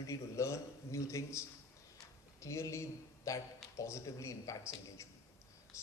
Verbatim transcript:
to learn new things, clearly that positively impacts engagement.